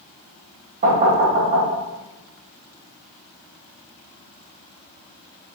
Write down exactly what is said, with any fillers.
(no speech)